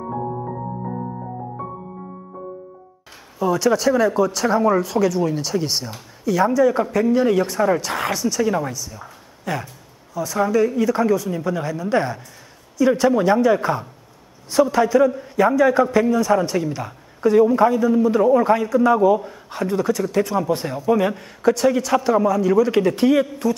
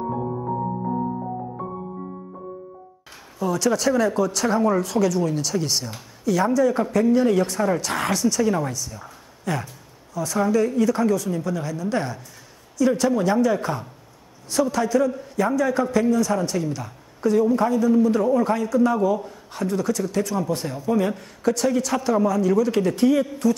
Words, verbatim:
어, 제가 최근에 그 책 한 권을 소개해주고 있는 책이 있어요. 이 양자역학 백 년의 역사를 잘 쓴 책이 나와 있어요. 예. 어, 서강대 이덕환 교수님 번역했는데, 이를 제목은 양자역학, 서브타이틀은 양자역학 백 년 사라는 책입니다. 그래서 요번 강의 듣는 분들은 오늘 강의 끝나고 한 주도 그 책을 대충 한번 보세요. 보면 그 책이 챕터가 뭐 한 일곱, 여덟 개인데 뒤에 두